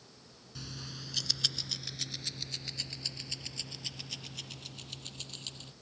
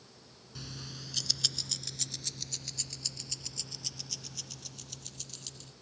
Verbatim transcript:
(no speech)